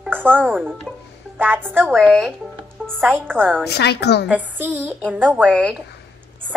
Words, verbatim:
Clone. That's the word cyclone. Cyclone. The C in the word